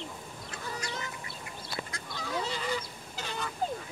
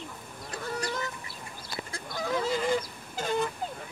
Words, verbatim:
(no speech)